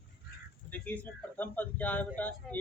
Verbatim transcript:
देखिए इसमें प्रथम पद क्या है बेटा,